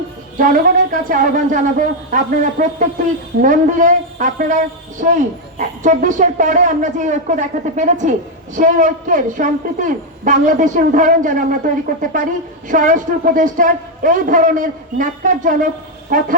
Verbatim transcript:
জনগণের কাছে আহ্বান জানাবো, আপনারা প্রত্যেকটি মন্দিরে আপনারা সেই চব্বিশের পরে আমরা যে ঐক্য দেখাতে পেরেছি সেই ঐক্যের সম্প্রীতির বাংলাদেশের উদাহরণ যেন আমরা তৈরি করতে পারি। স্বরাষ্ট্র উপদেষ্টার এই ধরনের ন্যাক্কারজনক কথা